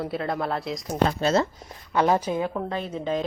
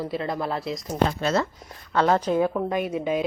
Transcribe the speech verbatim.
తినడం అలా చేస్తుంటాం కదా, అలా చేయకుండా ఇది డైరెక్ట్